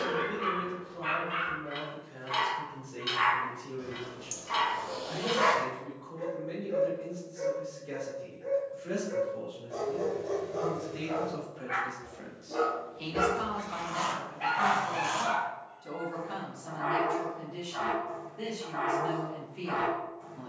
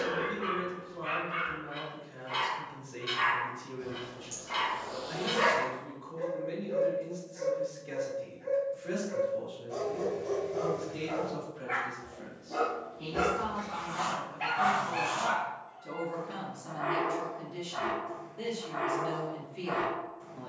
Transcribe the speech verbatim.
Moving away to climate from wealth accounts compensation for material riches. I hesitate to recall the many other instances of his sagacity, first unfortunately, become statements of prejudiced fruits. He's caused by nature a decree for his life to overcome some unnatural condition. This you must know and feel.